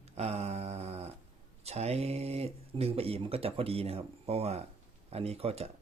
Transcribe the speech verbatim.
ใช้หนึ่งไปอีกมันก็จะพอดีนะครับเพราะว่าอันนี้ก็จะ